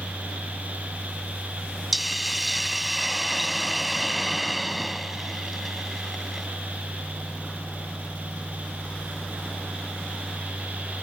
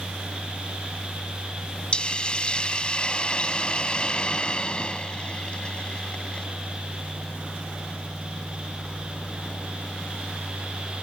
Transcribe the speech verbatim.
(no speech)